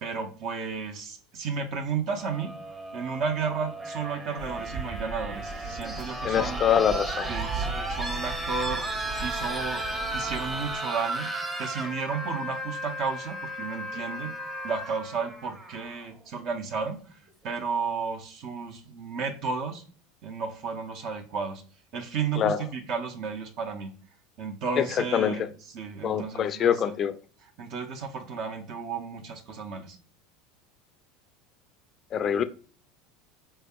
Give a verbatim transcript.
Pero pues, si me preguntas a mí, en una guerra solo hay perdedores y no hay ganadores. Siento yo que Tienes son, toda la razón. Que son un actor, hizo, hicieron mucho daño, que se unieron por una justa causa, porque uno entiende la causa del por qué se organizaron, pero sus métodos no fueron los adecuados. El fin no claro. justifica los medios para mí. Entonces, Exactamente, sí, no, entonces, coincido contigo. Entonces, desafortunadamente, hubo muchas cosas malas. Terrible.